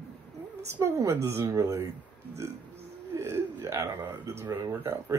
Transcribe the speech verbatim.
Smoking one doesn't really, I don't know, it doesn't really work out for